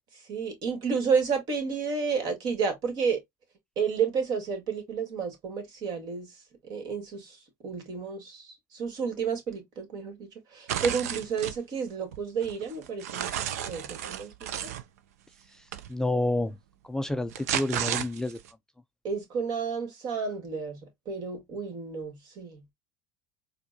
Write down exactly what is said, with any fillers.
Sí, incluso esa peli de aquella, porque él empezó a hacer películas más comerciales eh, en sus últimos, sus últimas películas, mejor dicho, pero incluso esa que es Locos de Ira, me parece muy chistosa, ¿sí la has visto? No, ¿cómo será el título original en inglés de pronto? Es con Adam Sandler, pero uy, no sé.